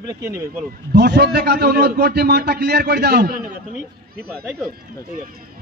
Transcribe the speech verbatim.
দর্শকদের কাছে অনুরোধ করছি মাঠটা ক্লিয়ার করে দাও তুমি তাই তো ঠিক আছে।